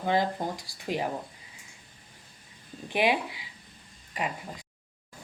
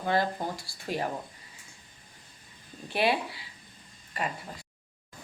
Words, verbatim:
Agora pontos tu ya bo. Que carta